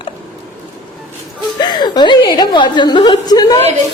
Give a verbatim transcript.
এটা পছন্দ হচ্ছে না।